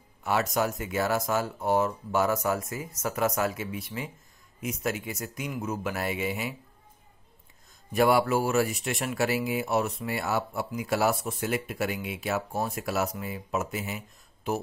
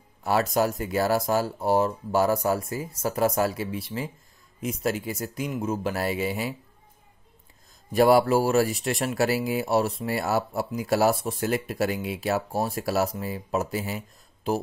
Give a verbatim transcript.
आठ साल से ग्यारह साल और बारह साल से सत्रह साल के बीच में इस तरीके से तीन ग्रुप बनाए गए हैं। जब आप लोग रजिस्ट्रेशन करेंगे और उसमें आप अपनी क्लास को सिलेक्ट करेंगे कि आप कौन से क्लास में पढ़ते हैं, तो